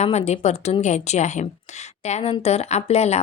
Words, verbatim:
त्यामध्ये परतून घ्यायची आहे. त्यानंतर आपल्याला